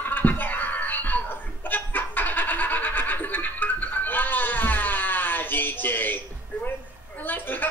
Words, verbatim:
Ah, D J.